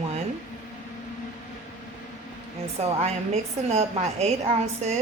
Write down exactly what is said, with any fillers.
one. And so I am mixing up my eight ounces